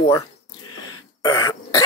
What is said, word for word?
Four. Uh,